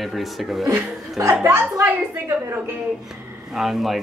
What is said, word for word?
Everybody's sick of it. That's why you're sick of it, okay? I'm like